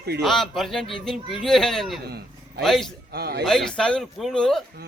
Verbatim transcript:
present ಇದನ್ನ ಪಿಡಿಯೋ ಹೇಳಂದಿದ್ದು ಐದು ಐದು ಸಾವಿರ ಕೂಡು